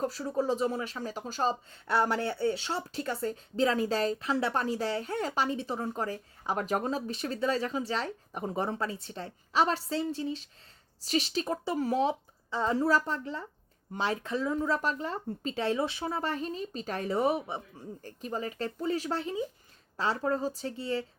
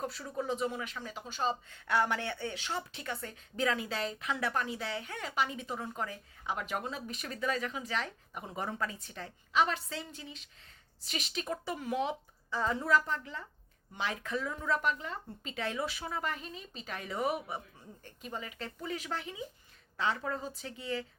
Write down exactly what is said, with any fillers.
বিক্ষোভ শুরু করলো যমুনার সামনে, তখন সব মানে সব ঠিক আছে, বিরিয়ানি দেয়, ঠান্ডা পানি দেয়, হ্যাঁ পানি বিতরণ করে। আবার জগন্নাথ বিশ্ববিদ্যালয়ে যখন যায় তখন গরম পানি ছিটায়, আবার সেম জিনিস সৃষ্টি করতো মব। নুরা পাগলা মায়ের খাল্লো, নুরা পাগলা পিটাইলো সেনাবাহিনী, পিটাইলো কি বলে এটাকে পুলিশ বাহিনী, তারপরে হচ্ছে গিয়ে